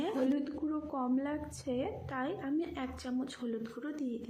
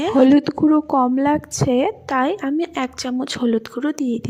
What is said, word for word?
হলুদ গুঁড়ো কম লাগছে তাই আমি এক চামচ হলুদ গুঁড়ো দিয়ে দিই।